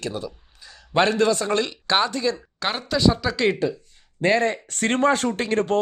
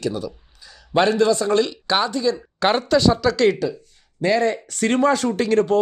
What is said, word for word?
വരും ദിവസങ്ങളിൽ കാർത്തികൻ കറുത്ത ഷർട്ടൊക്കെ ഇട്ട് നേരെ സിനിമാ ഷൂട്ടിങ്ങിന് പോകും.